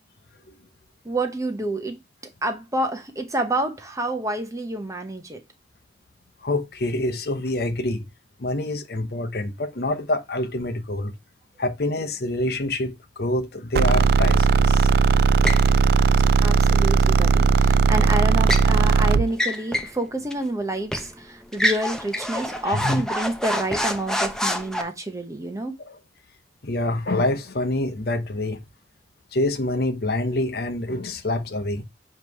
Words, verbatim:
what you do. It about it's about how wisely you manage it. Okay, so we agree. Money is important, but not the ultimate goal. Happiness, relationship, growth, they are priceless. Absolutely, buddy. And iron- uh, ironically, focusing on life's real richness often brings the right amount of money naturally, you know? Yeah, life's funny that way. Chase money blindly and it slaps away.